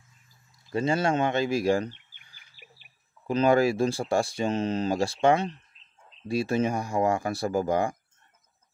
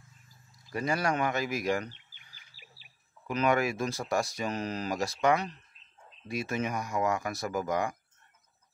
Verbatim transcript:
Ganyan lang mga kaibigan. Kunwari dun sa taas yung magaspang, dito nyo hahawakan sa baba.